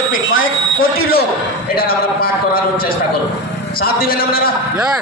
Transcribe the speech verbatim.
কয়েক কোটি লোক এটা আমরা পাঠ করানোর চেষ্টা করব। সাথ দিবেন আপনারা?